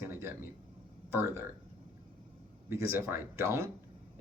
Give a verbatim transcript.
going to get me further. Because if I don't,